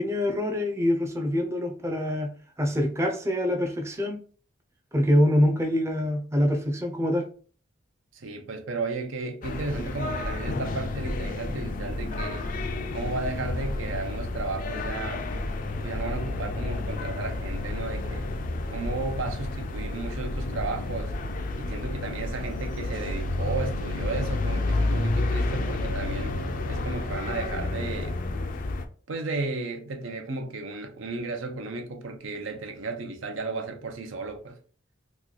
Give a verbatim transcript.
pequeños errores y ir resolviéndolos para acercarse a la perfección, porque uno nunca llega a la perfección como tal. Sí, pues, pero oye, qué qué interesante como que también esta parte de la inteligencia artificial de que cómo va a dejar de que algunos trabajos ya, pues, ya no van a ocupar como contratar a gente, ¿no? De que cómo va a sustituir muchos otros trabajos. Y siento que también esa gente que se dedicó, estudió eso, como que es un poquito triste porque también es como que van a dejar de, pues de, de tener como que un, un ingreso económico porque la inteligencia artificial ya lo va a hacer por sí solo, pues.